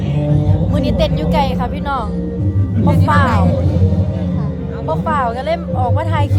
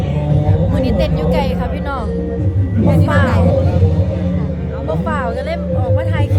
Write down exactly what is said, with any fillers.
มื้อนี้เต้นอยู่ไกลค่ะพี่น้องบ่เฝ้าบ่เฝ้าก็เลยออกมาถ่ายคลิป